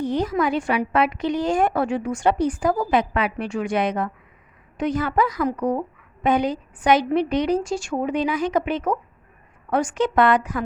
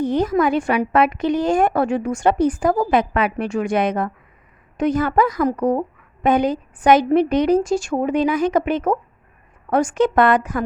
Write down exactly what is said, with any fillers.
ये हमारे front part के लिए है और जो दूसरा पीस था वो बैक पार्ट में जुड़ जाएगा। तो यहाँ पर हमको पहले साइड में डेढ़ इंची छोड़ देना है कपड़े को और उसके बाद हम